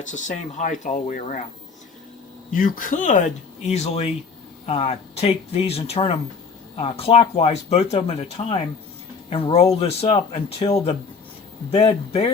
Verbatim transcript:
It's the same height all the way around. You could easily uh, take these and turn them uh, clockwise, both of them at a time, and roll this up until the bed barely